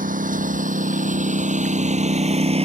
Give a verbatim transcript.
(no speech)